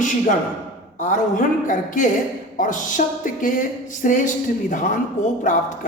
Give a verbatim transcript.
ऋषिगण आरोहण करके और सत्य के श्रेष्ठ विधान को प्राप्त कर